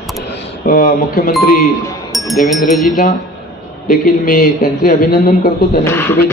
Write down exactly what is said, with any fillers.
मुख्यमंत्री देवेंद्रजींना देखील मी त्यांचे अभिनंदन करतो, त्यांना शुभेच्छा